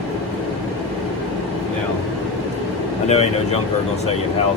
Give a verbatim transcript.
Now, I know ain't no junker gonna sell you a house